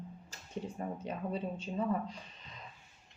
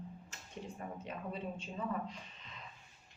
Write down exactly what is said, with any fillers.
Интересно, вот я говорю очень много.